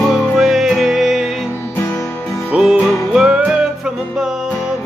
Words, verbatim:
We're waiting for a word from above.